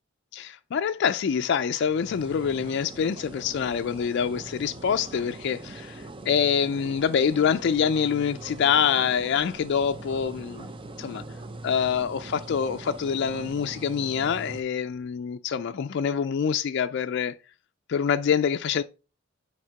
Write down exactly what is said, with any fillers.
Ma in realtà sì, sai, stavo pensando proprio alle mie esperienze personali quando gli davo queste risposte perché, ehm, vabbè io durante gli anni dell'università e anche dopo, mhmm, insomma, uhm, ho fatto ho fatto della musica mia, ehm, insomma componevo musica per per un'azienda che face